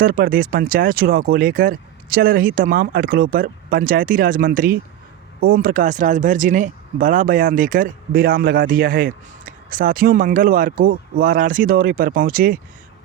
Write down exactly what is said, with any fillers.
उत्तर प्रदेश पंचायत चुनाव को लेकर चल रही तमाम अटकलों पर पंचायती राज मंत्री ओम प्रकाश राजभर जी ने बड़ा बयान देकर विराम लगा दिया है। साथियों, मंगलवार को वाराणसी दौरे पर पहुंचे